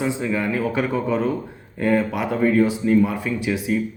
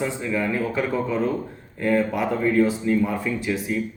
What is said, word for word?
కానీ ఒకరికొకరు పాత వీడియోస్ని మార్ఫింగ్ చేసి